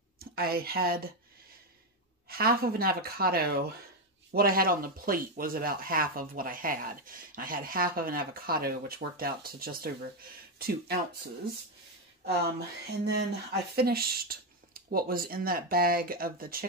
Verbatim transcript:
I had half of an avocado. What I had on the plate was about half of what I had. I had half of an avocado, which worked out to just over two ounces. Um, and then I finished what was in that bag of the chicken